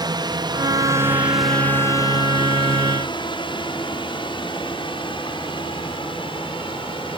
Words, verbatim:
(no speech)